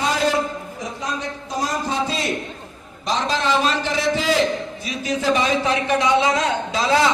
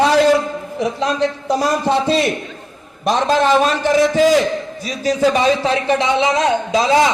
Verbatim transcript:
और रतलाम के तमाम साथी बार बार आह्वान कर रहे थे, जिस दिन से बाईस तारीख का डाला ना डाला